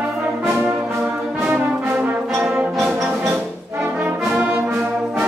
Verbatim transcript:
(no speech)